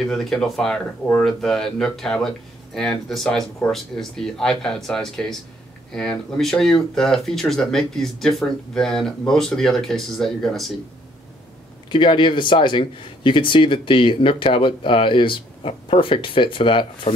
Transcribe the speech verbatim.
either the Kindle Fire or the Nook tablet, and the size, of course, is the iPad size case. And let me show you the features that make these different than most of the other cases that you're going to see. To give you an idea of the sizing, you can see that the Nook tablet uh, is a perfect fit for that from